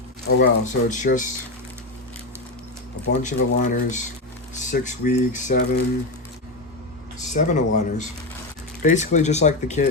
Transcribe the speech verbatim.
Oh wow, so it's just a bunch of aligners, six weeks, seven, seven aligners. Basically just like the kit.